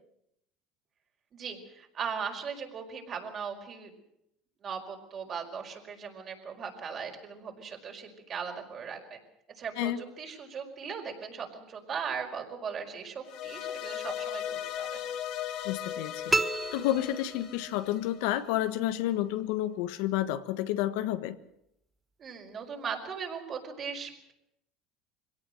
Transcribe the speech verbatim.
জি। আ আসলে যে গভীর ভাবনা অভি নবত্ব বা দর্শকের যে মনের প্রভাব ফেলা, এটা কিন্তু ভবিষ্যতেও শিল্পীকে আলাদা করে রাখবে। এছাড়া হ্যাঁ। প্রযুক্তির সুযোগ দিলেও দেখবেন স্বতন্ত্রতা আর গল্প বলার যে শক্তি, সেটা কিন্তু সবসময় গুরুত্ব পাবে। বুঝতে পেরেছি। তো ভবিষ্যতে শিল্পীর স্বতন্ত্রতা করার জন্য আসলে নতুন কোনো কৌশল বা দক্ষতা কি দরকার হবে? হুম, নতুন মাধ্যম এবং পদ্ধতির